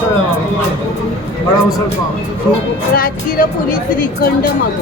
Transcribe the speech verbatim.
वडा उसळ पाव राजगिरा पुरी श्रीखंड मग